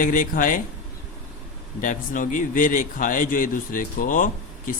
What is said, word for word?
एक रेखा है, डेफिनेशन होगी वे रेखाएं जो एक दूसरे को किस